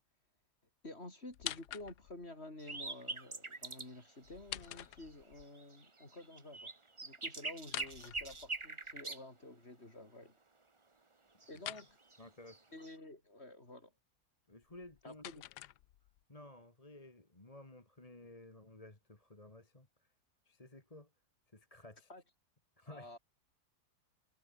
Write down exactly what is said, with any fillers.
Et ensuite, du coup, en première année, moi, euh, dans mon université, on utilise, on, on code en Java. Du coup, c'est là où j'ai fait la partie qui est orientée objet de Java. Et donc, et, ouais, voilà. Je voulais te Après, non, en vrai, moi, mon premier langage de programmation, tu sais c'est quoi? C'est Scratch. Scratch. Ouais. Ah.